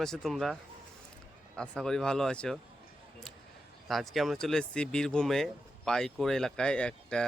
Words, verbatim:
আছো তোমরা, আশা করি ভালো আছো। আজকে আমরা চলে এসেছি বীরভূমে পাইকোর এলাকায় একটা